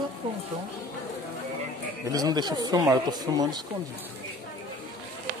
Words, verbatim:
Eles não deixam filmar, eu tô filmando escondido.